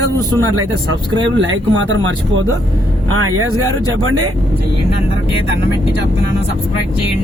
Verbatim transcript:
చూస్తున్నట్లయితే subscribe like మాత్రం మర్చిపోదు. ఎస్ గారు చెప్పండి. చెయ్యండి, అందరికీ దండం పెట్టి చెప్తున్నాను, సబ్స్క్రైబ్ చేయండి.